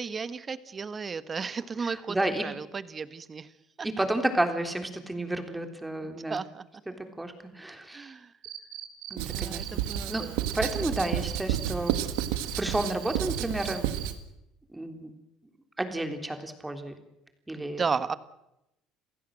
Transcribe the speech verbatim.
Я не хотела это. Это мой кот Да, и отправил. Поди объясни. и потом доказывай всем, что ты не верблюд, э, да, Да. что ты кошка. Это, Да, это конечно. было Ну, поэтому, да, я считаю, что пришел на работу, например, м, отдельный чат используй или Да,